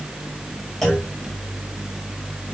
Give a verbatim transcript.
(no speech)